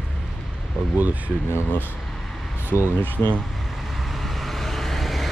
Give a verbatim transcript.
Погода сегодня у нас солнечная.